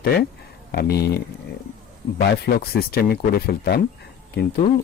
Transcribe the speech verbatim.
আমি বায়োফ্লক সিস্টেমই করে ফেলতাম, কিন্তু